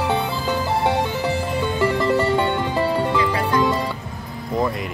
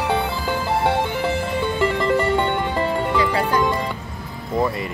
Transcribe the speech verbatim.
four eighty.